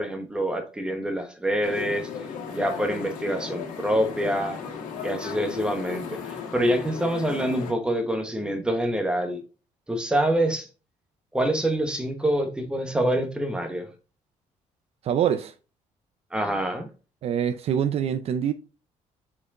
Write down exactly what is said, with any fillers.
por ejemplo, adquiriendo en las redes, ya por investigación propia y así sucesivamente. Pero ya que estamos hablando un poco de conocimiento general, ¿tú sabes cuáles son los cinco tipos de sabores primarios? Sabores. Ajá. Eh, según tenía entendido,